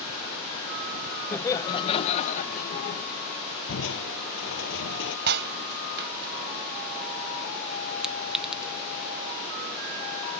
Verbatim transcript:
(no speech)